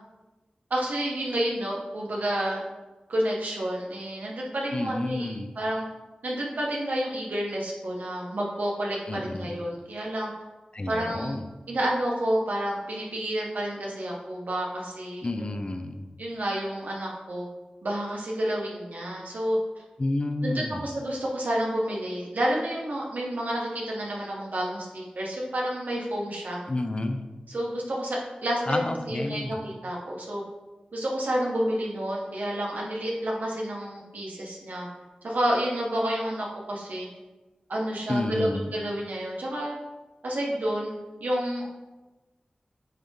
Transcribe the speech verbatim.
Actually, yun ngayon 'no, kumbaga connection, eh, nandun pa rin yung ano, eh, Mm. parang nandun pa din nga yung eagerness ko na magko-collect pa rin Mm. ngayon. Kaya lang parang Ayun. inaano ko, parang pinipigilan pa rin kasi ako baka kasi yung Mm. yun nga, yung anak ko baka kasi galawin niya. So, nandun ako Hmm. sa gusto ko sanang bumili lalo na yung mga may mga nakikita na naman akong bagong sneakers, yung parang may foam siya. Mm. So, gusto ko sa last time Ah, kasi yun nga yung okey. nakita ko. So, gusto ko sanang bumili nun kaya lang ang liliit lang kasi ng pieces niya. Tsaka yun nga, baka yung anak ko kasi ano siya, Mm. galawin-galawin niya yun. Tsaka aside dun, yung